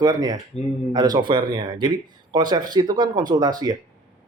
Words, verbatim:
software-nya, hmm. ada software-nya. Jadi kalau service itu kan konsultasi ya.